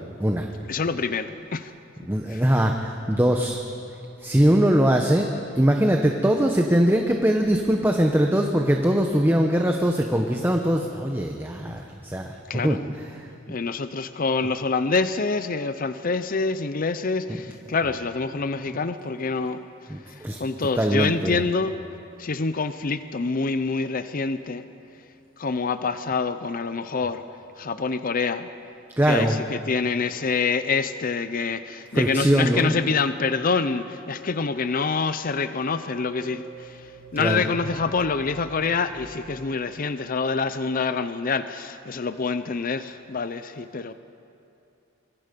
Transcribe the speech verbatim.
Una. Eso es lo primero. Ajá. Dos. Si uno lo hace, imagínate, todos se tendrían que pedir disculpas entre todos porque todos tuvieron guerras, todos se conquistaron, todos, oye, ya, o sea. Claro. Eh, nosotros con los holandeses, eh, franceses, ingleses, claro, si lo hacemos con los mexicanos, ¿por qué no pues con todos? Totalmente. Yo entiendo si es un conflicto muy, muy reciente, como ha pasado con a lo mejor Japón y Corea, claro, que sí que tienen ese este de que, de que no, no es que no se pidan perdón, es que como que no se reconoce lo que sí, no claro. le reconoce Japón lo que le hizo a Corea, y sí que es muy reciente, es algo de la Segunda Guerra Mundial, eso lo puedo entender, vale, sí, pero